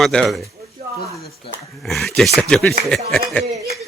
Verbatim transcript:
মাথাতে হবে, চেষ্টা চলছে।